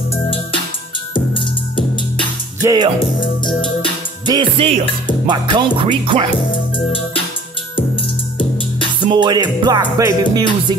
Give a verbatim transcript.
Yeah, this is my concrete crown. Some more of that block baby music.